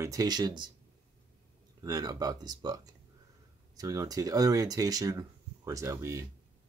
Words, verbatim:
orientations, and then about this book. So we go to the other orientation. Of course, that'll be